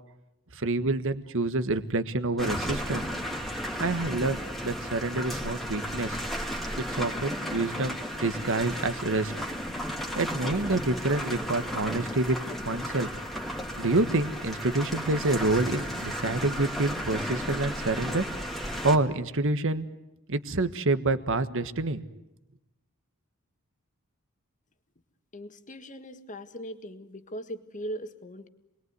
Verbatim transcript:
free will that chooses reflection over resistance. I have learned that surrender is not weakness, it's often wisdom disguised as rest. At knowing the difference requires honesty with oneself. Do you think institution plays a role in deciding between persistence and surrender? Or institution itself shaped by past destiny? Institution is fascinating because it feels spont-